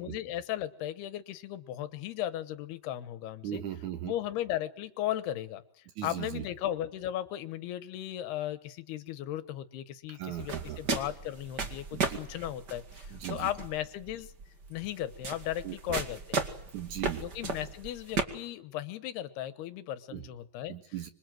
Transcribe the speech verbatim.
मुझे ऐसा लगता है कि अगर किसी को बहुत ही ज़्यादा ज़रूरी काम होगा हुँ, हमसे, हुँ, हुँ, हुँ। वो हमें डायरेक्टली कॉल करेगा। जी, जी, आपने भी जी। देखा होगा कि जब आपको इमीडिएटली अ, किसी चीज़ की ज़रूरत होती है, किसी हाँ, किसी व्यक्ति से बात करनी होती है, कुछ जी। पूछना होता है, जी, तो जी, आप जी। मैसेजेस नहीं करते हैं, आप डायरेक्टली कॉल करते हैं। जी। क्योंकि मैसेजेस व्यक्ति वहीं पे करता है, कोई भी पर्सन जो होता है, जी, जी।